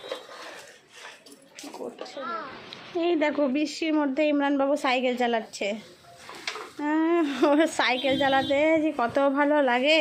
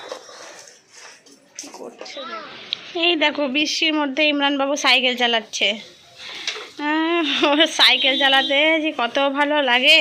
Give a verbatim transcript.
এই দেখো বৃষ্টির মধ্যে ইমরান বাবু সাইকেল চালাচ্ছে। সাইকেল চালাতে যে কত ভালো লাগে।